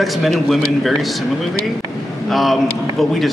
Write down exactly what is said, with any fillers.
affects men and women very similarly, um, but we just